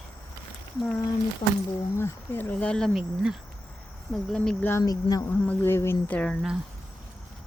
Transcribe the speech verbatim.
Marami pang bunga, pero lalamig na. Maglamig-lamig na o magwe-winter na.